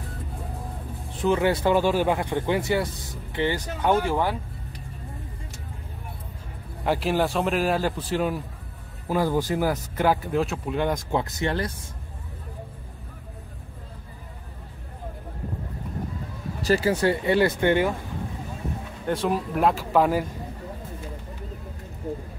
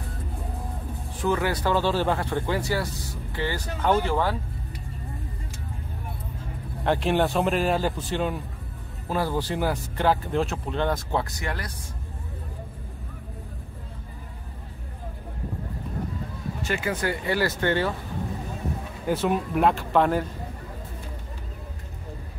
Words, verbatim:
su restaurador de bajas frecuencias, que es Audiovan. Aquí en la sombrera le pusieron unas bocinas crack de ocho pulgadas coaxiales. Chéquense el estéreo, es un black panel.